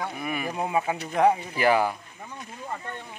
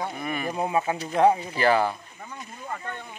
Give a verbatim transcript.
Hmm. Dia mau makan juga gitu. Ya. Memang dulu ada yang